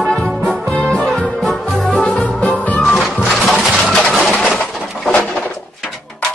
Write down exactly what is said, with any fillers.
(no speech)